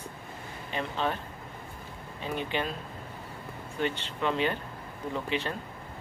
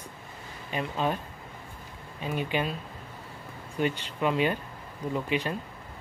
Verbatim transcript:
M R, and you can switch from here the location.